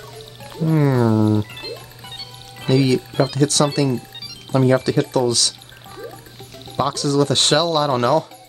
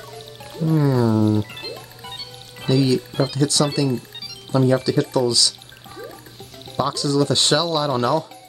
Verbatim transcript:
Hmm. Maybe you have to hit something... I mean, you have to hit those boxes with a shell? I don't know.